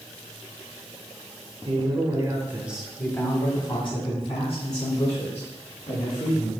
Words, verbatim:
A little way up this, we found where the fox had been fast in some bushes, but had freed him.